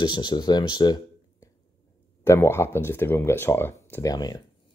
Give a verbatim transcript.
resistance to the thermistor. Then what happens if the room gets hotter to the ammeter?